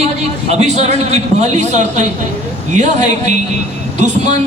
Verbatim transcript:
अभिसरण की पहली शर्त यह है कि दुश्मन